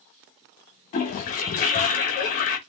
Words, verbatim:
(no speech)